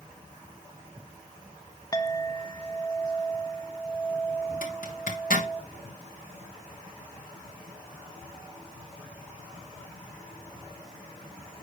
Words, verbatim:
(no speech)